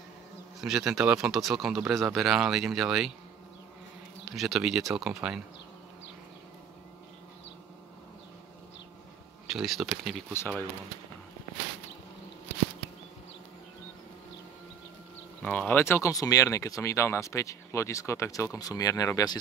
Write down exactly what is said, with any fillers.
Myslím, že ten telefon to celkom dobre zaberá, ale idem ďalej. Myslím, že to vidie celkom fajn. Čeli si to pekne vykusávajú von. No, ale celkom sú mierne, keď som ich dal naspäť, lodisko, tak celkom sú mierne, robia si